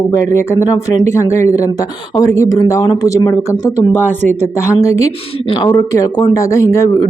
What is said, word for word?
ಹೋಗಬೇಡ್ರಿ, ಯಾಕಂದ್ರೆ ನಮ್ಮ ಫ್ರೆಂಡಿಗೆ ಹಂಗೆ ಹೇಳಿದ್ರಂತ, ಅವ್ರಿಗೆ ಬೃಂದಾವನ ಪೂಜೆ ಮಾಡ್ಬೇಕಂತ ತುಂಬ ಆಸೆ ಐತತ್ತ. ಹಾಗಾಗಿ ಅವರು ಕೇಳ್ಕೊಂಡಾಗ ಹಿಂಗೆ